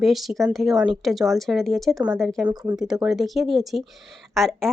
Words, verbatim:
বেশ সেখান থেকে অনেকটা জল ছেড়ে দিয়েছে, তোমাদেরকে আমি খুন্তিতে করে দেখিয়ে দিয়েছি। আর